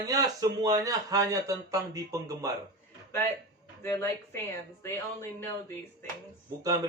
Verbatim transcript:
Semuanya hanya tentang di penggemar. But they're like fans. They only know these things. Bukan